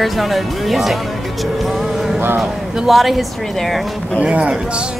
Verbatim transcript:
Arizona music. Wow. There's a lot of history there. Yeah, it's